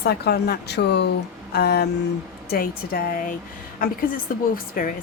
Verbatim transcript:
It's like our natural um, day to day, and because it's the wolf spirit,